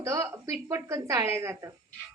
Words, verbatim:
तर पीठ पटकन चाळलं जातं.